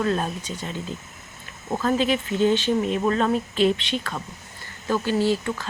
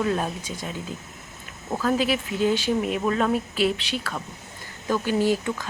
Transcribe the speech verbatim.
লাগছে চারিদিক। ওখান থেকে ফিরে এসে মেয়ে বললো আমি কেএফসি খাবো, তো ওকে নিয়ে একটু